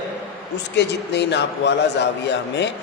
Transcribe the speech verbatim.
उसके जितने ही नाप वाला ज़ाविया हमें